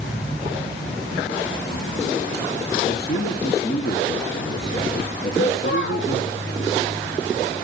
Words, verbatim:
As soon as this meteor hits, the vicinity is